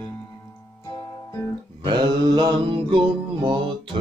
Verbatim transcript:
Mellom gom og tøm.